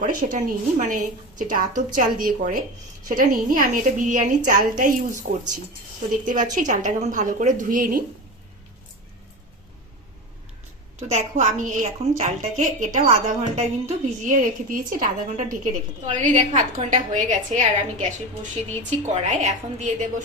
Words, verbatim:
করে সেটা নিইনি, মানে যেটা আতপ চাল দিয়ে করে সেটা নিইনি, আমি এটা বিরিয়ানি চালটা ইউজ করছি। তো দেখতে পাচ্ছি চালটা কেমন ভালো করে ধুয়ে নিই। তো দেখো আমি এই এখন চালটাকে এটাও আধা ঘন্টা কিন্তু ভিজিয়ে রেখে দিয়েছি, এটা আধা ঘন্টা ঢেকে রেখে দিই। অলরেডি দেখো আধ ঘন্টা হয়ে গেছে আর আমি গ্যাসে বসিয়ে দিয়েছি কড়াই। এখন দিয়ে দেবো